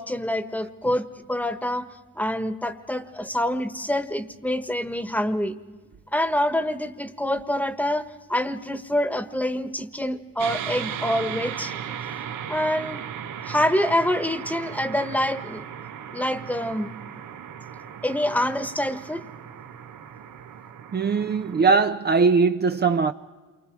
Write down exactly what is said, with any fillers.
in like a kod paratha and tak tak sound itself it makes uh, me hungry. And not only that, with kod paratha I will prefer a plain chicken or egg or veg. And have you ever eaten at the like like um, any Andhra style food? Hmm, yeah, I eat the some